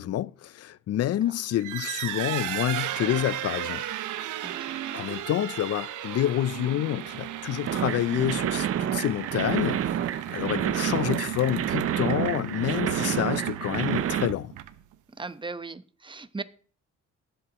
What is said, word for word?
mouvement, même si elles bougent souvent moins vite que les algues, par exemple. En même temps, tu vas avoir l'érosion qui va toujours travailler sur c- toutes ces montagnes. Alors elles vont changer de forme tout le temps, même si ça reste quand même très lent. Ah ben oui. Mais